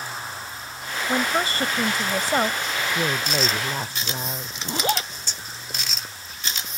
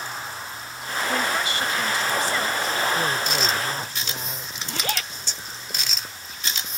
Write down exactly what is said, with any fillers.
When Pasture came to herself... Good lady, laugh loud.